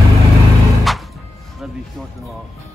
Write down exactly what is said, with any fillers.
That'd be short and long.